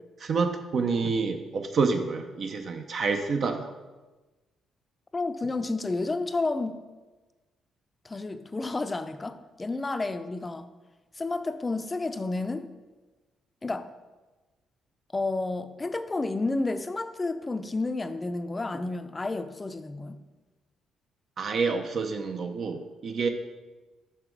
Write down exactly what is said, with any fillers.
스마트폰이 없어진 거예요. 이 세상에 잘 쓰다가. 그럼 그냥 진짜 예전처럼 다시 돌아가지 않을까? 옛날에 우리가 스마트폰을 쓰기 전에는, 그러니까 어 핸드폰이 있는데 스마트폰 기능이 안 되는 거야? 아니면 아예 없어지는 거야? 아예 없어지는 거고 이게